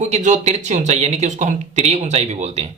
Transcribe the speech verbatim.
क्योंकि जो तिरछी ऊंचाई यानी कि उसको हम तिर्यक ऊंचाई भी बोलते हैं,